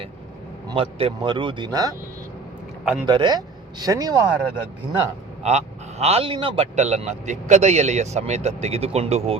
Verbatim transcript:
ಮತ್ತೆ ಮರುದಿನ ಅಂದರೆ ಶನಿವಾರದ ದಿನ ಆ ಹಾಲಿನ ಬಟ್ಟಲನ್ನ ತೆಕ್ಕದ ಎಲೆಯ ಸಮೇತ ತೆಗೆದುಕೊಂಡು ಹೋಗಿ